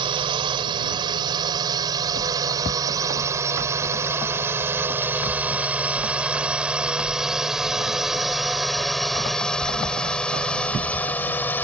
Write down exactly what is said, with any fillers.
(no speech)